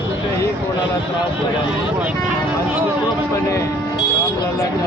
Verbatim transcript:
कुठेही कोणाला त्रास झाला नाही आणि सुखरूपपणे रामलल्ला